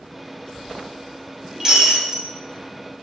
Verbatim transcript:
(no speech)